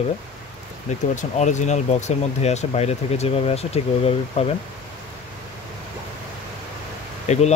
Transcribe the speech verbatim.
দেখতে পাচ্ছেন অরিজিনাল বক্সের মধ্যে আসে, বাইরে থেকে যেভাবে আসে ঠিক ওইভাবে পাবেন। এগুলো